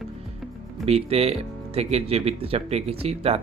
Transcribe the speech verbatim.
বিতে থেকে যে বৃত্তচাপটি এঁকেছি তা